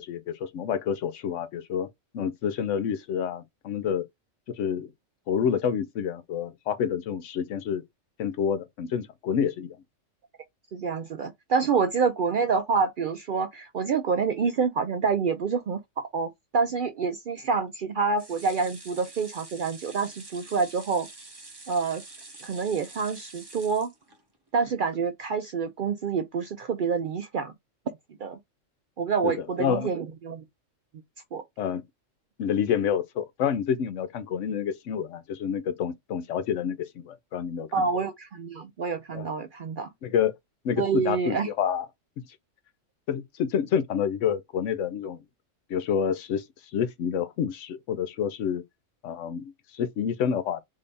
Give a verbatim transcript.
职业，比如说什么外科手术啊，比如说那种资深的律师啊，他们的就是投入的教育资源和花费的这种时间是偏多的，很正常，国内也是一样的。是这样子的，但是我记得国内的话，比如说我记得国内的医生好像待遇也不是很好，但是也是像其他国家一样读的非常非常久，但是读出来之后呃可能也三十多，但是感觉开始工资也不是特别的理想。我记得我不知道我我的理解有没有错。呃你的理解没有错，不知道你最近有没有看国内的那个新闻啊？就是那个董董小姐的那个新闻，不知道你有没有看到？哦，我有看到，我有看到，我有看到。那个那个自家自计划，正正正常的一个国内的那种，比如说实实习的护士，或者说是嗯实习医生的话，